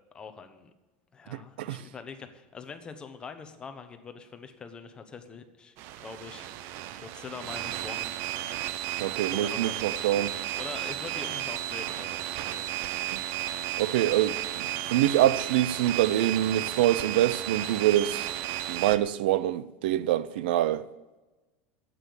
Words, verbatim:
auch ein, ja, ich überlege, also wenn es jetzt um reines Drama geht, würde ich für mich persönlich tatsächlich, glaube ich, Godzilla meinen Wong. Okay, muss ich nicht noch schauen. Oder ich würde die irgendwie noch sehen. Okay, also für mich abschließend dann eben nichts Neues im Westen und du würdest meines Swan und den dann final